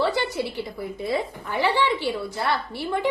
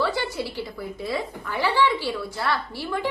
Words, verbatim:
ரோஜா செடி கிட்ட போயிட்டு, அழகா இருக்கே ரோஜா, நீ மட்டும்